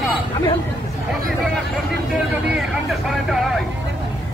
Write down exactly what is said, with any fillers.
আমি